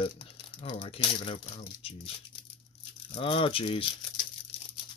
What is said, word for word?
Oh, I can't even open. Oh, jeez. Oh, jeez.